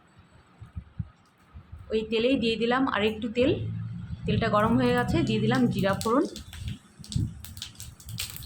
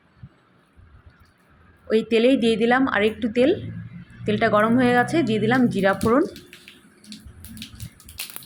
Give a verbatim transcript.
ওই তেলেই দিয়ে দিলাম আর একটু তেল। তেলটা গরম হয়ে গেছে, দিয়ে দিলাম জিরা ফোড়ন।